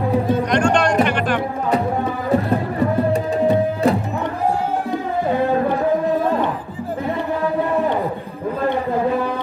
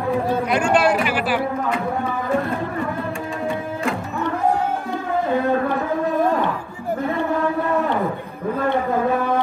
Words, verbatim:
kay du ndaw Rangatam